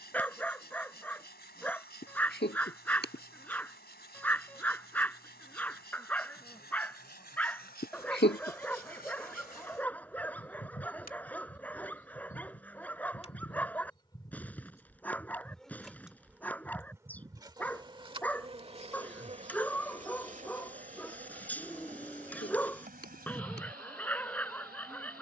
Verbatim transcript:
(no speech)